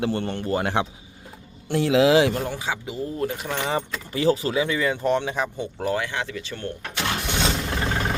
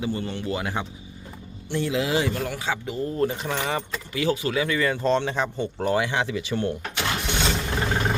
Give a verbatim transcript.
ตำบลวังบัวนะครับนี่เลยมาลองขับดูนะครับปีหกสิบเล่มทะเบียนพร้อมนะครับหกร้อยห้าสิบเอ็ดชั่วโมง